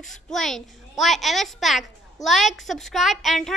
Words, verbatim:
explain my M S Pack. Like, subscribe, and turn